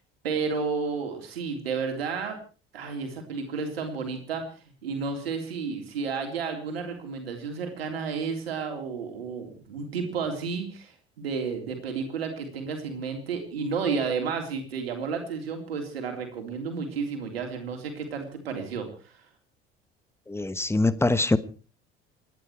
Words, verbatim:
Pero sí, de verdad, ay, esa película es tan bonita y no sé si, si haya alguna recomendación cercana a esa o, o un tipo así de, de película que tengas en mente. Y no, y además, si te llamó la atención, pues te la recomiendo muchísimo, ya no sé qué tal te pareció. Eh, sí me pareció